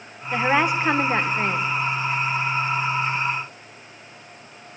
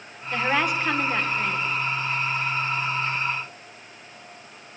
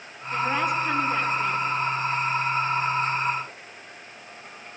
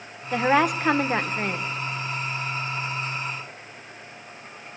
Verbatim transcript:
The harassed commandant grinned.